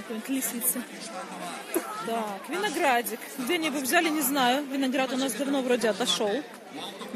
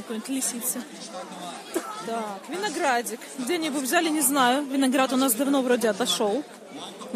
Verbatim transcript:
Какая-нибудь лисица. Так, виноградик. Где они его взяли, не знаю. Виноград у нас давно вроде отошел.